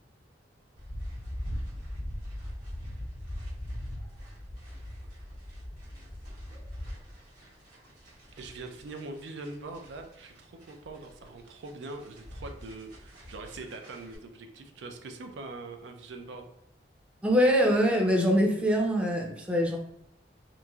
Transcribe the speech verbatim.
Et je viens de finir mon vision board là, je suis trop content, alors ça rend trop bien, j'ai trop hâte de genre essayer d'atteindre mes objectifs. Tu vois ce que c'est ou pas un, un vision board? Ouais, ouais, ouais, bah, j'en ai fait un, euh, purée, j'en